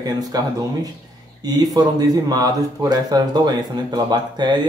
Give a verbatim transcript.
pequenos cardumes e foram dizimados por essas doenças, né, pela bactéria.